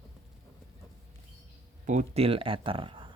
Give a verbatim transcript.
butil ether.